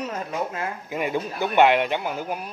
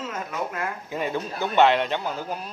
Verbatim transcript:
Lốt nè. Cái này đúng đúng bài là chấm bằng nước mắm